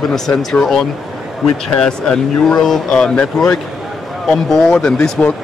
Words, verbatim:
a sensor on which has a neural uh, network on board, and this will